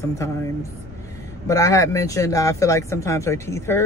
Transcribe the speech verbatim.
sometimes. But I had mentioned I feel like sometimes her teeth hurt.